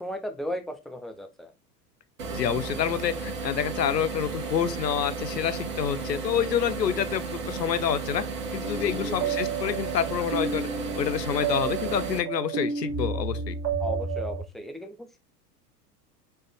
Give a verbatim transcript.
সময়টা দেওয়াই কষ্টকর হয়ে যাচ্ছে। জি, অবশ্যই। তার মধ্যে আ দেখা যাচ্ছে আরো একটা নতুন কোর্স নেওয়া আছে, সেটা শিখতে হচ্ছে। তো ওইজন্য আরকি ওইটাতে তো সময় দেওয়া হচ্ছে না। কিন্তু যদি এগুলো সব শেষ করে কিন্তু তারপরে মনে হয় হয়তো ওইটাতে সময় দেওয়া হবে। কিন্তু একদিন না একদিন অবশ্যই শিখবো অবশ্যই। অবশ্যই, অবশ্যই। এটা কিন্তু খুব